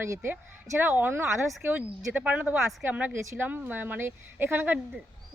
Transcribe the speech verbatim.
যেতে। এছাড়া অন্য আদার্স কেউ যেতে পারে না, তবু আজকে আমরা গেছিলাম। মানে এখানকার